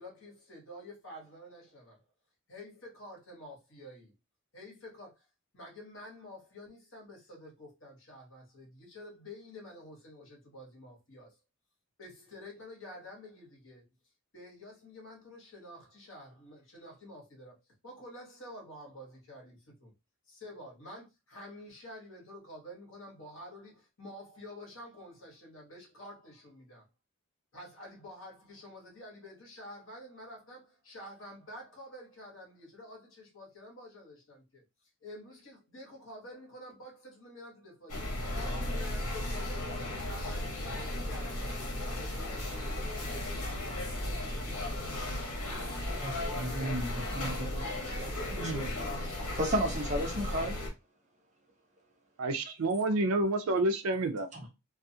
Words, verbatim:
که صدای فرزانه رو نشنون. حیف کارت مافیایی، حیف کارت. مگه من مافیا نیستم به صادق گفتم شهروند ساده دیگه؟ چرا بین من و حسین اوشن تو بازی مافیاست؟ استریت منو گردن بگیر دیگه. بهیاس میگه من تو رو شناختی شهر شناختی مافیا دارم. ما کلا سه بار با هم بازی کردیم ستون، سه بار. من همیشه علی بنتو رو کاور میکنم، با هر رولی مافیا باشم کنسش نمیدم، بهش کارت نشون میدم. پس علی با حرفی که شما زدی علی بنتو شهروند، من رفتم شهروند بد کاور کردم دیگه. چرا عادت چشم باز کردن باهاش نداشتم که؟ امروز که دکو کاور میکنم، باکستون رو میارم تو دفاعی. خواستم اصلا چالش میخوای؟ اشتو ماجی اینا به ما چالش نمیدن.